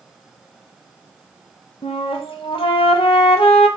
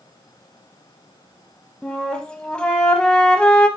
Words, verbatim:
(no speech)